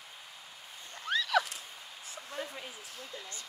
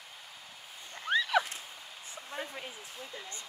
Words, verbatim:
Whatever it is, it's wiggling.